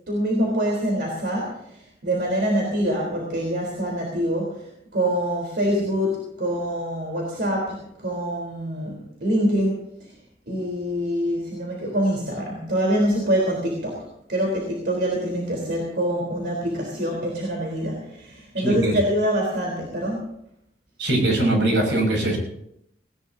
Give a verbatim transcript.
Tú mismo puedes enlazar de manera nativa, porque ya está nativo, con Facebook, con WhatsApp, con LinkedIn y si no me equivoco, con Instagram. Todavía no se puede con TikTok. Creo que TikTok ya lo tienen que hacer con una aplicación hecha a la medida. Entonces sí, te ayuda bastante, ¿perdón? Sí, que es una aplicación que se